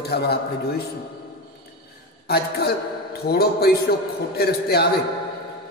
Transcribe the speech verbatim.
કથામાં આપણે જોઈશું. આજકાલ થોડો પૈસો ખોટે રસ્તે આવે